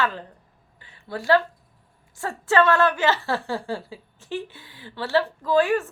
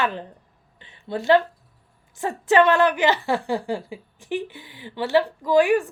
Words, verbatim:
मतलब सच्चा वाला प्यार कि मतलब कोई